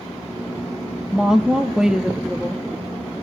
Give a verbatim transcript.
Magua waited a little.